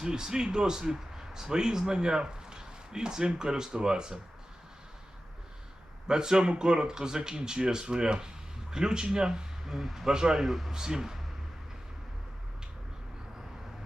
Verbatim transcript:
свій досвід, свої знання і цим користуватися. На цьому коротко закінчую своє включення. Бажаю всім